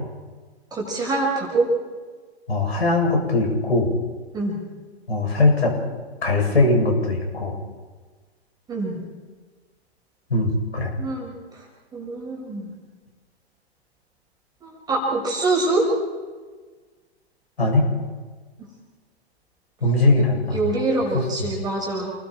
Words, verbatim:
겉이 하얗다고? 어, 하얀 것도 있고, 응, 어, 살짝 갈색인 것도 있고, 응, 음, 그래. 응. 음. 아, 옥수수? 아니? 음식이란다. 요리라고 옥수수. 했지, 맞아.